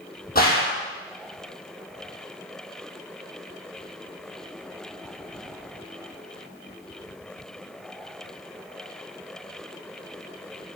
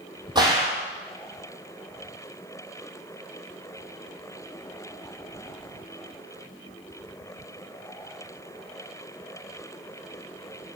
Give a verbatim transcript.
(no speech)